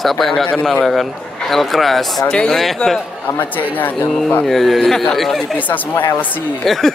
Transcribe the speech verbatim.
Siapa yang nggak kenal ya kan? L Crush. C-nya juga sama C-nya jangan lupa. Hmm, iya, iya, iya. Kalau dipisah semua L C.